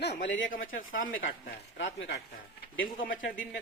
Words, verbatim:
ना, मलेरिया का मच्छर शाम में काटता है, रात में काटता है। डेंगू का मच्छर दिन में